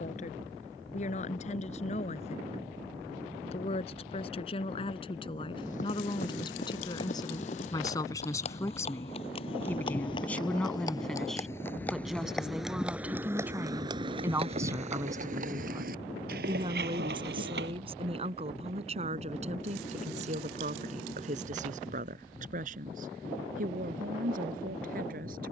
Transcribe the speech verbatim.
faltered. "We are not intended to know, I think." The words expressed her general attitude to life, not alone to this particular incident. "My selfishness afflicts me," he began, but she would not let him finish. But just as they were about taking the train, an officer arrested the vehicle. The young ladies as slaves, and the uncle upon the charge of attempting to conceal the property of his deceased brother. Expressions. He wore horns and a forked headdress to